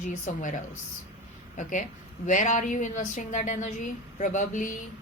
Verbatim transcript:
somewhere else. Okay, where are you investing that energy? Probably